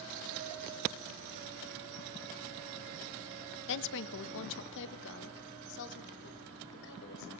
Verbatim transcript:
Then sprinkle with one chopped over garlic, salt and pepper, and cover with some